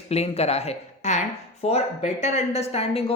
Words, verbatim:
Explain करा है. And for better understanding